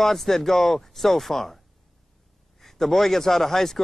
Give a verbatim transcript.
thoughts that go so far. The boy gets out of high school.